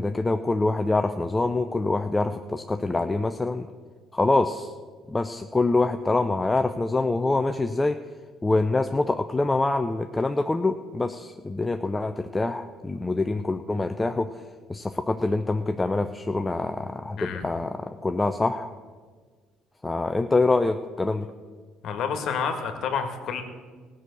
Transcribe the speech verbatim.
ده كده وكل واحد يعرف نظامه، كل واحد يعرف التاسكات اللي عليه مثلا. خلاص، بس كل واحد طالما هيعرف نظامه وهو ماشي ازاي، والناس متأقلمة مع الكلام ده كله، بس الدنيا كلها هترتاح، المديرين كلهم هيرتاحوا، الصفقات اللي انت ممكن تعملها في الشغل ه- هتبقى كلها صح. فانت ايه رأيك في الكلام ده؟ والله بص انا وافقك طبعا في كل